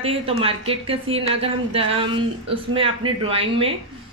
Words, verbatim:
तो मार्केट का सीन अगर हम उसमें अपनी ड्राइंग में